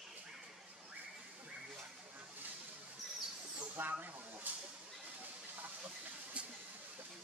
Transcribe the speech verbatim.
ลูกปลาไม่หอม